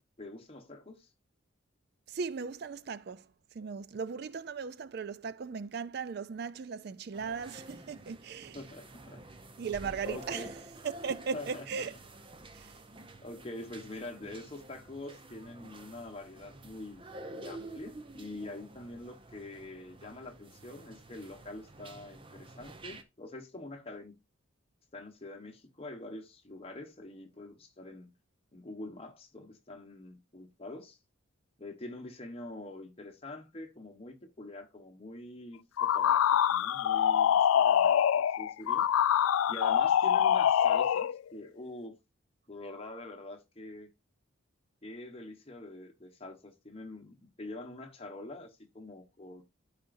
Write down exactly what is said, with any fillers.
¿Te gustan los tacos? Sí, me gustan los tacos. Sí, me gustan. Los burritos no me gustan, pero los tacos me encantan. Los nachos, las enchiladas y la margarita. Ok, pues mira, de esos tacos tienen una variedad muy amplia y ahí también lo que llama la atención es que el local está interesante. O sea, es como una cadena. Está en la Ciudad de México, hay varios lugares, ahí puedes buscar en, en Google Maps donde están ubicados. Eh, tiene un diseño interesante, como muy peculiar, como muy fotográfico, ¿no? Muy instagramable, por así decirlo. Y además tienen unas salsas que, uff, de verdad, de verdad, que qué delicia de, de salsas. Tienen, te llevan una charola así como con